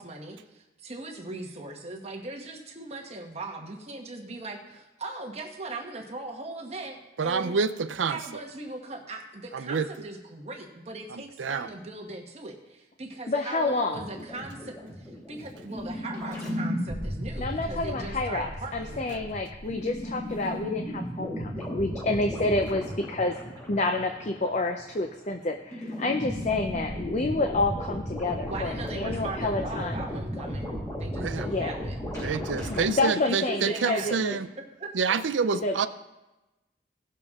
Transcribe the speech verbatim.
money. Two is resources. Like, there's just too much involved. You can't just be like, oh, guess what? I'm going to throw a whole event. But I'm with the concept. People come. I, the I'm concept is great, but it I'm takes down. time to build into it. Because but how long? The concept, because, well, the High Rocks concept is new. Now, I'm not talking about High Rocks. I'm saying, like, we just talked about we didn't have homecoming. We, and they said it was because not enough people or it's too expensive. I'm just saying that we would all come together well, for an annual Peloton. They just they yeah. They just, they said, they, they kept saying, yeah, I think it was... The, uh,